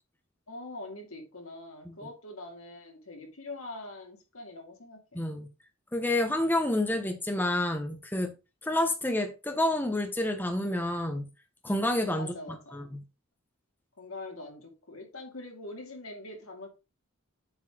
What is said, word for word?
어, 언니도 있구나. 그것도 나는 되게 필요한 습관이라고 생각해. 음. 그게 환경 문제도 있지만, 그 플라스틱에 뜨거운 물질을 담으면 건강에도 안 맞아, 맞아. 좋잖아. 건강에도 안 좋고. 일단 그리고 우리 집 냄비에 담은